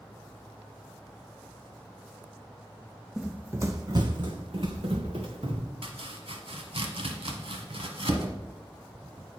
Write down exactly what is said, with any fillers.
(no speech)